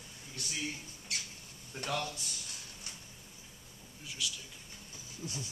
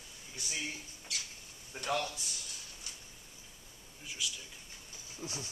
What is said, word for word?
You can see the dots. Use your stick.